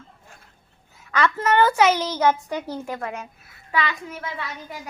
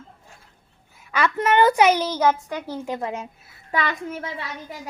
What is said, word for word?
আপনারাও চাইলে এই গাছটা কিনতে পারেন। তা আসুন এবার বাড়িটা